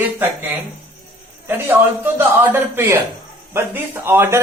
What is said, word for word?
second, that is also the order pair, but this order